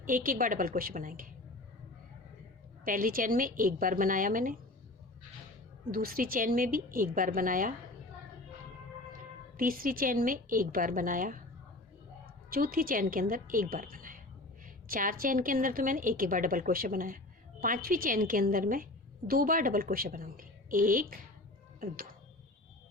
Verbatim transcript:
एक एक बार double crochet बनाएंगे। पहली चेन में एक बार बनाया मैंने, दूसरी चेन में भी एक बार बनाया, तीसरी चेन में एक बार बनाया, चौथी चेन के अंदर एक बार बनाया। चार चेन के अंदर तो मैंने एक एक बार डबल क्रोशे बनाया। पांचवी चेन के अंदर मैं दो बार डबल क्रोशे बनाऊंगी, एक और दो।